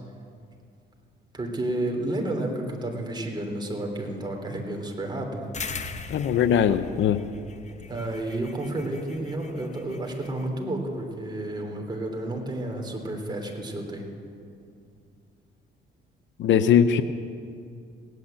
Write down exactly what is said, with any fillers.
Porque lembra na época que eu tava investigando meu celular que ele não tava carregando super rápido? Ah, é verdade. Ah, Aí eu confirmei que eu, eu, eu acho que eu tava muito louco, porque o meu carregador não tem a super fast que o seu tem. daí você